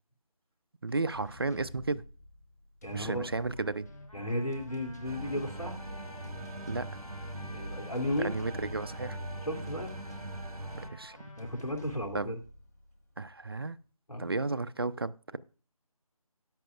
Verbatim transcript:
ليه حرفيا اسمه كده. يعني مش هو، مش هيعمل كده ليه؟ يعني هي دي دي دي الإجابة الصح؟ لا. الأنيوميتر. الانيميتر اجابه صحيحه. شفت بقى؟ ماشي. أنا كنت بدل في طب العبودية. اها. طب آه. ايه اصغر كوكب